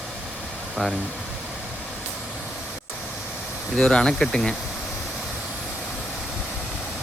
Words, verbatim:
பாருங்கள். இது ஒரு அணைக்கட்டுங்க.